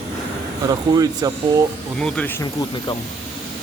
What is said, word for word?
рахується по внутрішнім кутникам.